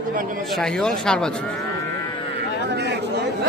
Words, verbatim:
শাহিওয়াল সার বাছুর।